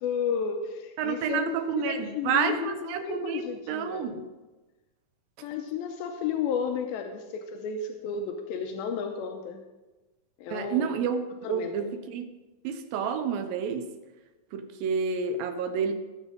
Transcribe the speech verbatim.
Ah, não tem Isso nada para que comer. Vai fazer a nunca comida então. imaginaram. Imagina só filho homem, cara, você ter que fazer isso tudo, porque eles não dão conta. É É, não, e um, um eu, eu, eu tormento. fiquei pistola uma vez, porque a avó dele